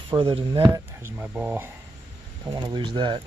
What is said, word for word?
further than that. Here's my ball. Don't want to lose that.